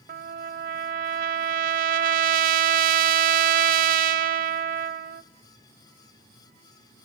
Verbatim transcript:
(no speech)